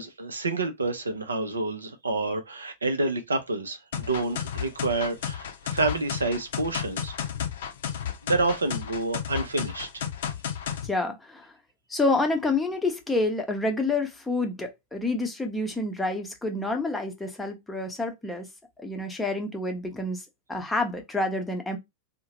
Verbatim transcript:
Single person households or elderly couples don't require family sized portions that often go unfinished. Yeah. So, on a community scale, regular food redistribution drives could normalize the sul- surplus. You know, sharing to it becomes a habit rather than